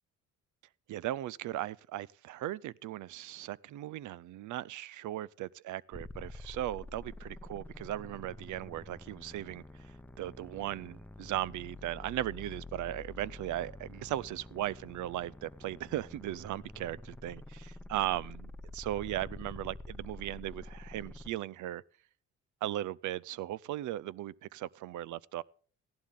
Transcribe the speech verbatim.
Yeah, that one was good. I've I've heard they're doing a second movie, and I'm not sure if that's accurate, but if so, that'll be pretty cool because I remember at the end where like he was saving the the one zombie that I never knew this, but I eventually I, I guess that was his wife in real life that played the, the zombie character thing. Um, so yeah, I remember like the movie ended with him healing her a little bit. So hopefully the the movie picks up from where it left off.